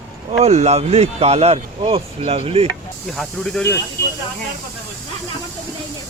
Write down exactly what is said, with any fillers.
ও lovely colour, ও lovely. কি হাত রুটি তৈরি হচ্ছে।